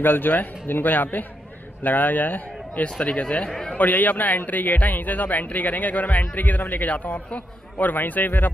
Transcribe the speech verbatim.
गल जो है जिनको यहाँ पे लगाया गया है इस तरीके से है। और यही अपना एंट्री गेट है, यहीं से सब एंट्री करेंगे। एक बार मैं एंट्री की तरफ लेके जाता हूँ आपको और वहीं से फिर